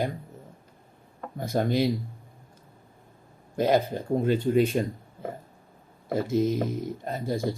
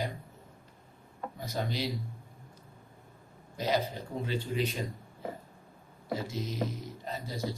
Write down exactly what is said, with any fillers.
Mas Amin, P F ya, congratulations. Ya. Jadi Anda